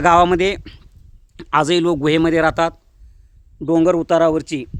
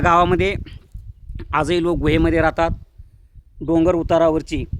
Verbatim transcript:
गावामध्ये आजही लोक गुहेमध्ये राहतात. डोंगर उतारावरची